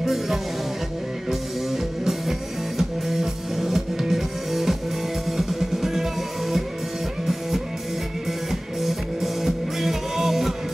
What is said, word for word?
Bring it on.